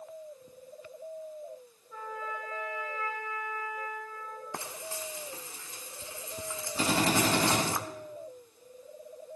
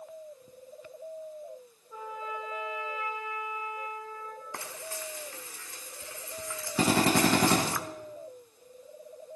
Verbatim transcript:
(no speech)